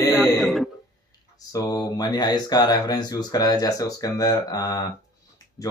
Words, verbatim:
सो मैंने इसका reference use करा है, जैसे उसके अंदर आ,